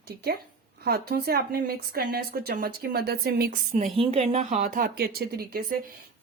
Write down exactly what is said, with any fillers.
ठीक है, हाथों से आपने मिक्स करना है इसको, चम्मच की मदद से मिक्स नहीं करना, हाथ आपके अच्छे तरीके से